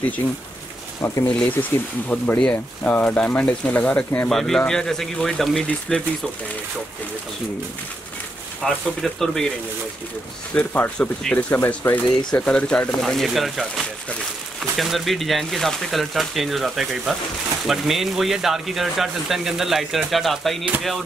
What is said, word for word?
Stitching बाकी में less इसकी बहुत बढ़िया है, डायमंड इसमें लगा रखे हैं बादला, जैसे कि वही डमी डिस्प्ले पीस होते हैं शॉप के लिए जी। आठ सौ पचहत्तर रुपए की रेंज है इसकी, सिर्फ आठ सौ पचहत्तर इसका बेस्ट प्राइस है। इसका कलर चार्ट मिलेंगे, कलर चार्ट है इसका, देखिए इसके अंदर भी डिजाइन के हिसाब से कलर चार्ट चेंज हो जाता है कई बार, बट मेन वही है डार्क ही कलर चार्ट चलता है, इनके अंदर लाइट कलर चार्ट आता ही नहीं है। और